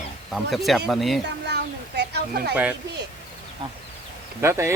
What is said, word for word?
ตำแซ่บๆวันนี้หนึ่งแปดเอาเท่าไหร่พี่แล้วแต่